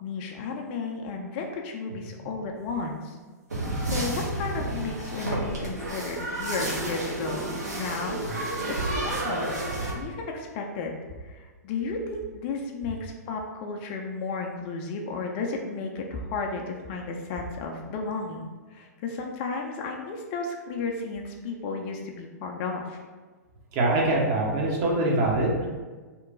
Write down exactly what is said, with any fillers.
niche anime, and vintage movies all at once. So what kind of movies would you consider years, years ago? Now, it's complex, even expected. Do you think this makes pop culture more inclusive, or does it make it harder to find a sense of belonging? Because sometimes I miss those clear scenes people used to be part of. Yeah, I get that, and it's totally valid.